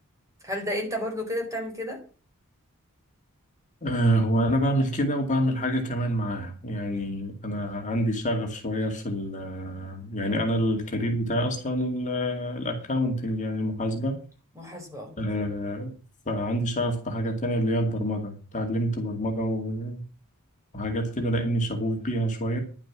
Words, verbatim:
هل ده انت برضو كده بتعمل كده؟ آه، وأنا بعمل كده وبعمل حاجة كمان معاها. يعني أنا عندي شغف شوية في ال يعني أنا الكارير بتاعي أصلا الأكاونتنج، يعني المحاسبة. محاسبة، اه. آه، فعندي شغف بحاجة تانية اللي هي البرمجة. اتعلمت برمجة و- وحاجات كده لأني شغوف بيها شوية.